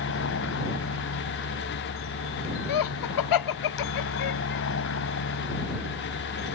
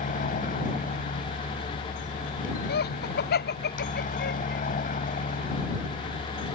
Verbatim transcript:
(no speech)